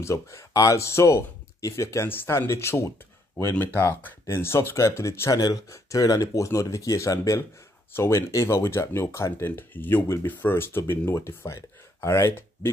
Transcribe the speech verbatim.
up. Also, if you can stand the truth when me talk, then subscribe to the channel, turn on the post notification bell, so whenever we drop new content, you will be first to be notified. All right? Big